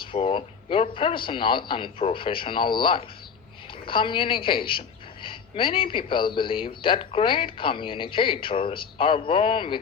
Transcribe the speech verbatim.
for your personal and professional life. Communication. Many people believe that great communicators are born with